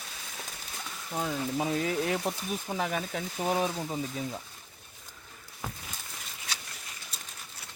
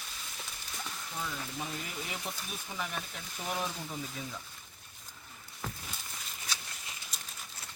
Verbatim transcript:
మనం ఏ ఏ పొత్తు చూసుకున్నా కానీ కానీ చివరి వరకు ఉంటుంది గింజ.